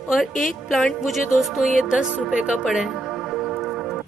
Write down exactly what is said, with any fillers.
और एक प्लांट मुझे दोस्तों ये दस रुपए का पड़ा है।